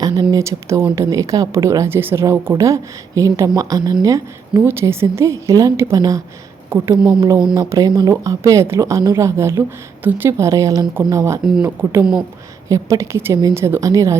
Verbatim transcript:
అనన్య చెప్తూ ఉంటుంది. ఇక అప్పుడు రాజేశ్వరరావు కూడా, ఏంటమ్మా అనన్య, నువ్వు చేసింది ఇలాంటి పనా? కుటుంబంలో ఉన్న ప్రేమలు, ఆప్యాయతలు, అనురాగాలు తుంచి పారేయాలనుకున్నావా? నిన్ను కుటుంబం ఎప్పటికీ క్షమించదు అని